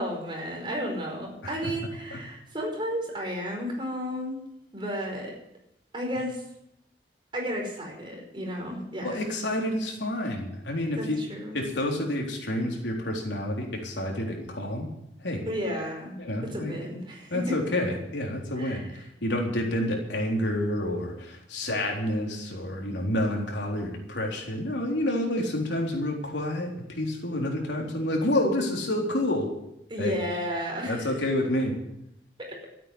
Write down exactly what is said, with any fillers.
Oh man, I don't know. I mean, sometimes I am calm, but I guess I get excited, you know? Well, Yeah, excited is fine. I mean, if that's you true. if those are the extremes of your personality, excited and calm, hey, Yeah, you know, it's a like, win. that's okay. Yeah, that's a win. You don't dip into anger or sadness or, you know, melancholy or depression. No, you know, like sometimes I'm real quiet and peaceful, and other times I'm like, whoa, this is so cool. Hey, Yeah. that's okay with me.